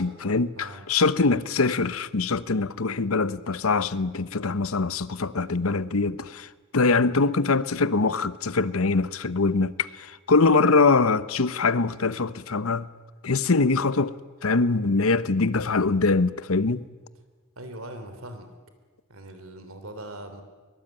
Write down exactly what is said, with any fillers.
فاهم؟ مش شرط انك تسافر، مش شرط انك تروح البلد ذات نفسها عشان تنفتح مثلا على الثقافه بتاعت البلد ديت. ده يعني انت ممكن فاهم تسافر بمخك، تسافر بعينك، تسافر بودنك. كل مره تشوف حاجه مختلفه وتفهمها، تحس ان دي خطوه، فاهم، اللي هي بتديك دفعه لقدام. انت فاهمني؟ ايوه ايوه انا فاهمك. يعني الموضوع ده